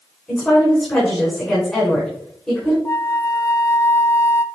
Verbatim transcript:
In spite of his prejudice against Edward, he could